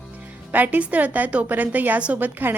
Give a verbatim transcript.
patties तळताय तोपर्यंत यासोबत खाण्या